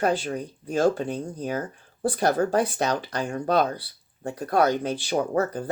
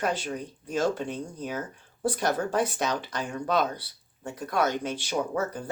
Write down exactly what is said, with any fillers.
treasury, the opening here, was covered by stout iron bars. The Kakari made short work of